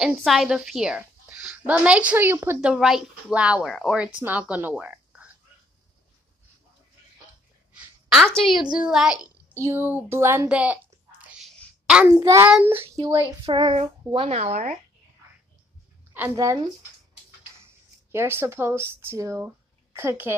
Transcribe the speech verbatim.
inside of here. But make sure you put the right flour or it's not going to work. After you do that, you blend it. And then you wait for one hour. And then you're supposed to cook it.